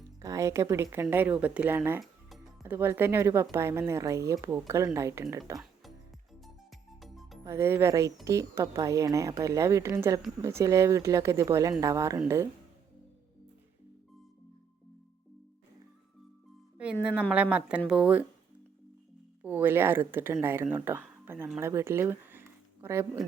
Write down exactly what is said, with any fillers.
കായൊക്കെ പിടിക്കേണ്ട രൂപത്തിലാണ്. അതുപോലെ തന്നെ ഒരു പപ്പായമ നിറയെ പൂക്കൾ ഉണ്ടായിട്ടുണ്ട് കേട്ടോ. അത് വെറൈറ്റി പപ്പായയാണ്. അപ്പോൾ എല്ലാ വീട്ടിലും ചില ചില വീട്ടിലൊക്കെ ഇതുപോലെ ഉണ്ടാവാറുണ്ട്. അപ്പോൾ ഇന്ന് നമ്മളെ മത്തൻ പൂവ് പൂവിൽ അറുത്തിട്ടുണ്ടായിരുന്നു കേട്ടോ. അപ്പോൾ നമ്മളെ വീട്ടിൽ കുറേ